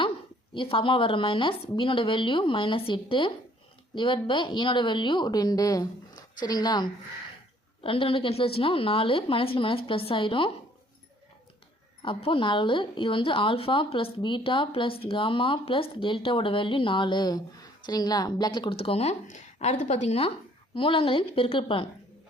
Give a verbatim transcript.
இது ஃபார்மா வர minus பினோட value minus எட்டு டிவைட் பை ஈனோட வேல்யூ ரெண்டு. சரிங்களா, ரெண்டு ரெண்டு கேன்சல் ஆச்சுன்னா நாலு, மைனஸில் மைனஸ் ப்ளஸ் ஆகிடும். அப்போது நாலு, இது வந்து alpha plus beta plus gamma plus டெல்டாவோட value நாலு. சரிங்களா, பிளாக்கில் கொடுத்துக்கோங்க. அடுத்து பார்த்திங்கன்னா மூலங்களின் பெருக்கல் பலன்.